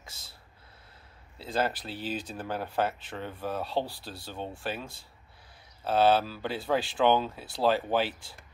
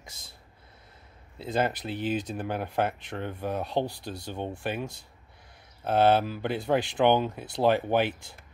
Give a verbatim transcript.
is actually used in the manufacture of uh, holsters of all things, um, but it's very strong, it's lightweight,